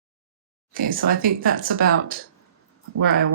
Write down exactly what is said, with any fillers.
Okay, so I think that's about where I